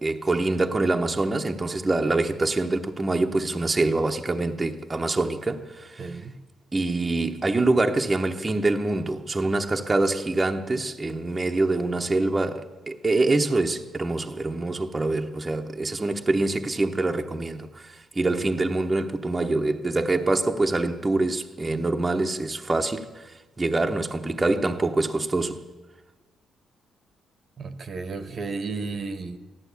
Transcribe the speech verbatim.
eh, colinda con el Amazonas, entonces la, la vegetación del Putumayo pues es una selva básicamente amazónica. Sí. Y hay un lugar que se llama el fin del mundo. Son unas cascadas gigantes en medio de una selva. E- e- Eso es hermoso, hermoso para ver. O sea, esa es una experiencia que siempre la recomiendo. Ir al fin del mundo en el Putumayo. De- Desde acá de Pasto, pues salen tours eh, normales, es fácil llegar, no es complicado y tampoco es costoso. Ok, ok.